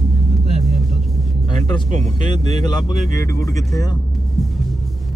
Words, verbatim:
Entrance ਘੁੰਮ ਕੇ ਦੇਖ ਲੱਭ ਕੇ ਗੇਟ ਗੂਟ ਕਿੱਥੇ ਆ।